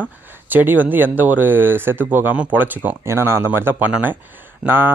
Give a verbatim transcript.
செடி வந்து எந்த ஒரு செத்து போகாமல் பொழைச்சிக்கும். ஏன்னா நான் அந்த மாதிரி தான் பண்ணினேன். நான்